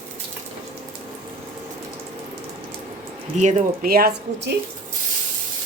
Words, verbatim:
দিয়ে দেবো পেঁয়াজ কুচি,